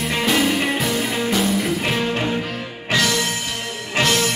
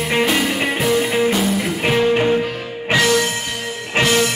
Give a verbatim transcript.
(no speech)